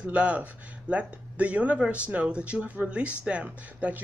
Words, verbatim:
love. Let the universe know that you have released them, that you